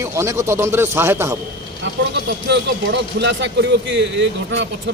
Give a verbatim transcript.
अनेक तदंतर सहायता हम। आपन तथ्य एक बड़ खुलासा करिवो कि ए घटना पछ